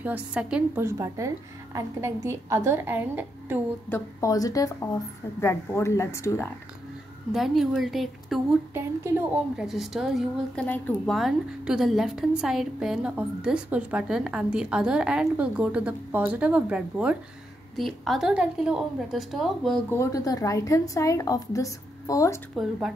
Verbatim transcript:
your second push button and connect the other end to the positive of breadboard. Let's do that. Then you will take two ten kilo ohm resistors. You will connect one to the left hand side pin of this push button and the other end will go to the positive of breadboard. The other ten kilo ohm resistor will go to the right hand side of this first push button.